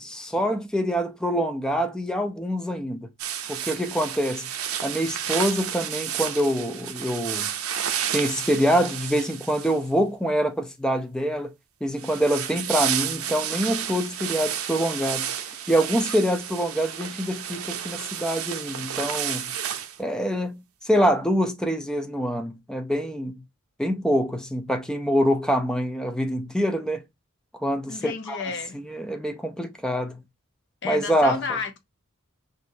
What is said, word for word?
Só de feriado prolongado e alguns ainda. Porque o que acontece? A minha esposa também, quando eu, eu tenho esse feriado, de vez em quando eu vou com ela para a cidade dela, de vez em quando elas vêm para mim, então nem é todos feriados prolongados. E alguns feriados prolongados a gente ainda fica aqui na cidade ainda. Então, é, sei lá, duas, três vezes no ano. É bem, bem pouco, assim, para quem morou com a mãe a vida inteira, né? Quando você Entendi. tá É, assim, é é meio complicado. é Mas, da ah, saudade.